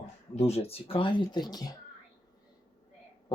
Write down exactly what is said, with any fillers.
Дуже цікаві такі.